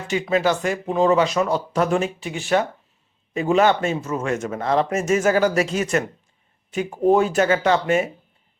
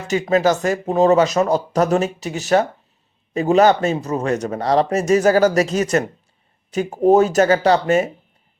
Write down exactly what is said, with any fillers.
Treatment আছে, পুনর্বাসন, অত্যাধুনিক চিকিৎসা, এগুলা আপনি ইমপ্রুভ হয়ে যাবেন। আর আপনি যে জায়গাটা দেখিয়েছেন ঠিক ওই জায়গাটা আপনি